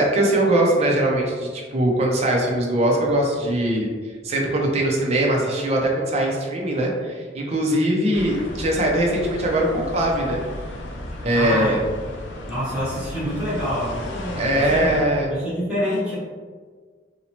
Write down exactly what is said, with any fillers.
É porque assim, eu gosto, né, geralmente, de, tipo, quando saem os filmes do Oscar, eu gosto de, sempre quando tem no cinema, assistir, ou até quando sai em streaming, né? Inclusive, tinha saído recentemente agora o Conclave, né? Ah, É, nossa, eu assisti muito legal. Achei, é, achei diferente.